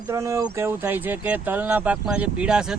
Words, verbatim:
મિત્રોનું એવું કહેવું થાય છે કે તલના પાકમાં જે પીડાશ